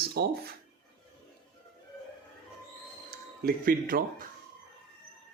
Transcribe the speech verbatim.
of liquid drop